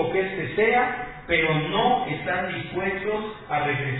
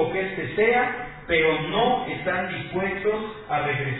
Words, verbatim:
que este sea, pero no están dispuestos a regresar.